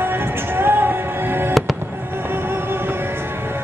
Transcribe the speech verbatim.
(no speech)